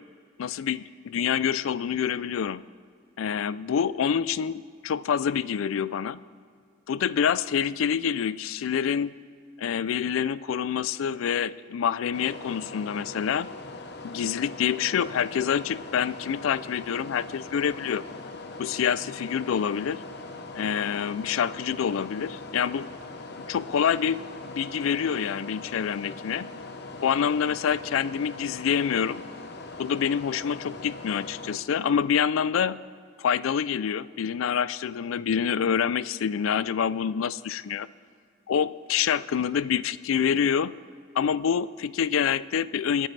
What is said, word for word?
nasıl bir dünya görüşü olduğunu görebiliyorum. Ee, bu onun için çok fazla bilgi veriyor bana. Bu da biraz tehlikeli geliyor. Kişilerin e, verilerinin korunması ve mahremiyet konusunda mesela gizlilik diye bir şey yok. Herkese açık. Ben kimi takip ediyorum herkes görebiliyor. Bu siyasi figür de olabilir. E, bir şarkıcı da olabilir. Yani bu çok kolay bir bilgi veriyor yani benim çevremdekine. Bu anlamda mesela kendimi gizleyemiyorum. Bu da benim hoşuma çok gitmiyor açıkçası. Ama bir yandan da faydalı geliyor. Birini araştırdığımda, birini öğrenmek istediğimde acaba bunu nasıl düşünüyor? O kişi hakkında da bir fikir veriyor. Ama bu fikir genellikle bir ön